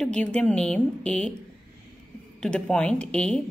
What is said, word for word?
to give them name A to the point A,